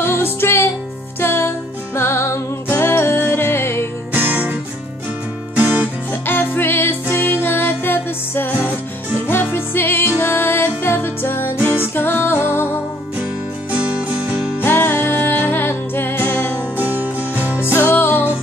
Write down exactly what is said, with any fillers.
drift among the days. For everything I've ever said and everything I've ever done is gone, and it's all